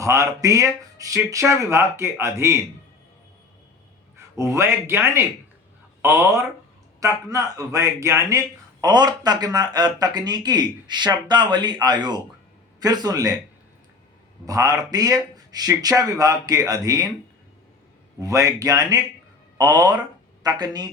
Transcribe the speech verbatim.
भारतीय शिक्षा विभाग के अधीन वैज्ञानिक और तकना वैज्ञानिक और तकना तकनीकी शब्दावली आयोग, फिर सुन लें, भारतीय शिक्षा विभाग के अधीन वैज्ञानिक और तकनीकी